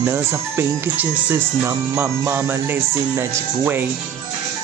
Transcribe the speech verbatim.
Nose of pink kisses, not my mama lazy magic way.